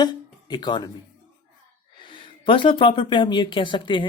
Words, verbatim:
Economy. Personal profit पे हम ये कह सकते हैं